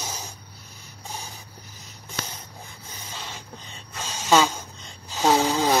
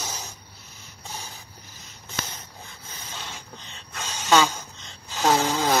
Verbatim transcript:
Ha ha ha.